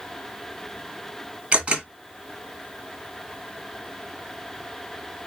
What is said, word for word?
(no speech)